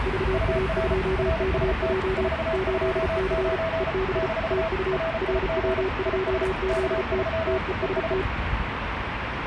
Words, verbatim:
(no speech)